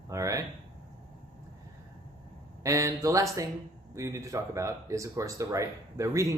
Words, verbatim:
All right? And the last thing we need to talk about is, of course, the right, the reading